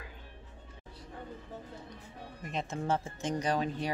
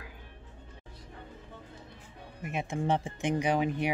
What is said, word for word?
We got the Muppet thing going here.